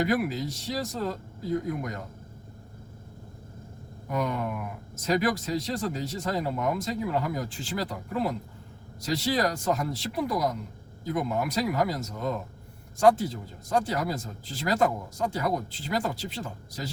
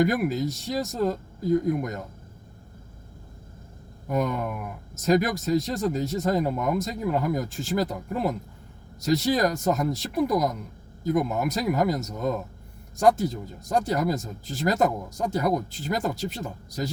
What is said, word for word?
새벽 네 시에서 이거, 이거 뭐야? 어, 새벽 세 시에서 네 시 사이는 마음새김을 하며 추심했다. 그러면 세 시에서 한 십 분 동안 이거 마음새김 하면서 사티죠, 그죠? 사티 하면서 추심했다고, 사티 하고 추심했다고 칩시다. 세 시